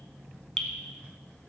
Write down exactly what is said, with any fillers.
(no speech)